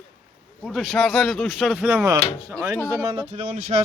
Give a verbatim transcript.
Burada şarj aleti uçları falan var. Aynı zamanda telefonu şarj